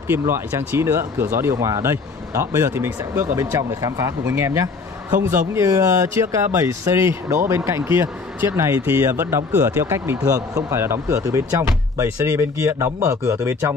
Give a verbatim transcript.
kim loại trang trí nữa, cửa gió điều hòa ở đây. Đó, bây giờ thì mình sẽ bước vào bên trong để khám phá cùng anh em nhé. Không giống như chiếc bảy series đỗ bên cạnh kia, chiếc này thì vẫn đóng cửa theo cách bình thường, không phải là đóng cửa từ bên trong. bảy series bên kia đóng mở cửa từ bên trong.